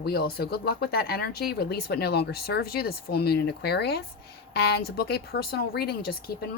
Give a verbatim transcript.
wheel. So good luck with that energy. Release what no longer serves you, this full moon in Aquarius, and to book a personal reading, just keep in mind